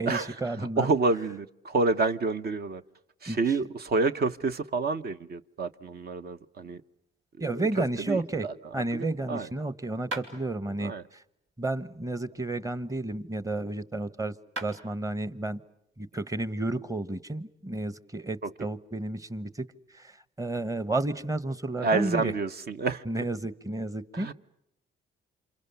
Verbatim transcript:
El işi kadından. Olabilir. Kore'den gönderiyorlar. Şeyi soya köftesi falan deniliyor zaten onlara da hani Ya e, vegan köfte işi değil okey. zaten Hani adı. vegan Aynen. işine okey. Ona katılıyorum. Hani Aynen. ben ne yazık ki vegan değilim ya da vejetaryen o tarz klasmanda hani ben kökenim yörük olduğu için ne yazık ki et, Okey. tavuk benim için bir tık eee, vazgeçilmez unsurlardan Elzem biri. diyorsun. Ne yazık ki, ne yazık ki.